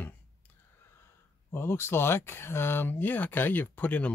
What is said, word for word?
Well, it looks like, um, yeah, okay, you've put in a